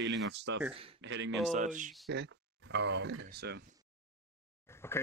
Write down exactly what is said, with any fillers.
feeling of stuff hitting me and oh, such. Okay. Oh, okay. So. Okay.